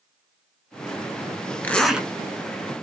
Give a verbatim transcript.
(no speech)